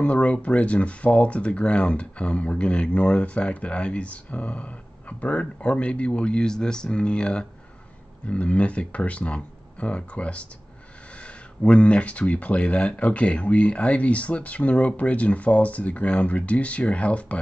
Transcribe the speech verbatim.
from the rope bridge and fall to the ground. Um, we're going to ignore the fact that Ivy's uh, a bird, or maybe we'll use this in the uh, in the mythic personal uh, quest when next we play that. Okay, we Ivy slips from the rope bridge and falls to the ground. Reduce your health by